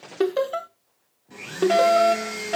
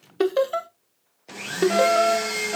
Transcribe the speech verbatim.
(no speech)